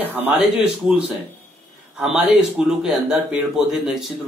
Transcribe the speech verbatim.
हमारे जो स्कूल्स हैं, हमारे स्कूलों के अंदर पेड़ पौधे निश्चित